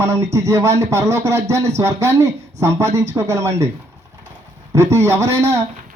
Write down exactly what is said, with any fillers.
మనం నిత్య జీవాన్ని, పరలోక రాజ్యాన్ని, స్వర్గాన్ని సంపాదించుకోగలమండి. ప్రతి ఎవరైనా